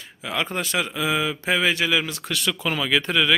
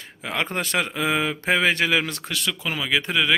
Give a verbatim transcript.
Arkadaşlar P V C'lerimizi kışlık konuma getirerek